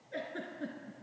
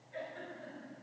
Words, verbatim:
(no speech)